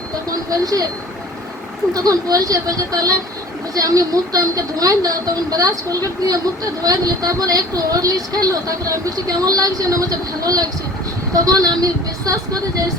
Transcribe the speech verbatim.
তখন বলছে তখন বলছে বলছে তাহলে বলছে আমি মুখটা আমাকে ধোয়াই দাও, তখন ব্রাশ কোলগেট দিয়ে মুখটা ধোয়াই দিলে, তারপরে একটু হরলিক্স খাইলো, তারপরে আমি বলছি কেমন লাগছে না, বলছে ভালো লাগছে। তখন আমি বিশ্বাস করে যে